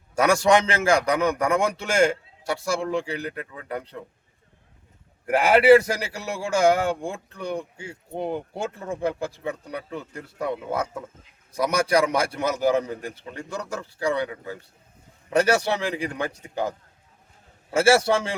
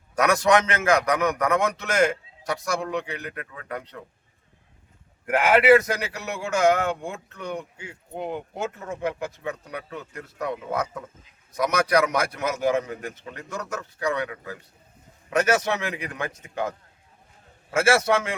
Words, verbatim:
ధనస్వామ్యంగా ధన ధనవంతులే చట్టసభల్లోకి వెళ్ళేటటువంటి అంశం. గ్రాడ్యుయేట్స్ ఎన్నికల్లో కూడా ఓట్లకి కోట్ల రూపాయలు ఖర్చు పెడుతున్నట్టు తెలుస్తూ ఉంది. వార్తలు సమాచార మాధ్యమాల ద్వారా మేము తెలుసుకోండి. దురదృష్టకరమైనటువంటి అంశం. ప్రజాస్వామ్యానికి ఇది మంచిది కాదు. ప్రజాస్వామ్యం